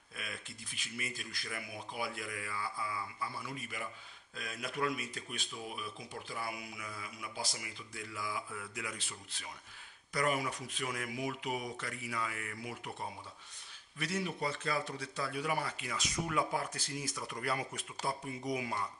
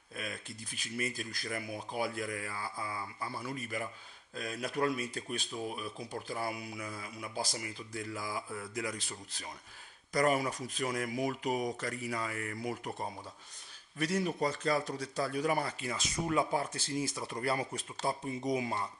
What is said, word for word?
eh, che difficilmente riusciremmo a cogliere a, a, a mano libera, eh, naturalmente questo eh, comporterà un, un abbassamento della, eh, della risoluzione. Però è una funzione molto carina e molto comoda. Vedendo qualche altro dettaglio della macchina, sulla parte sinistra troviamo questo tappo in gomma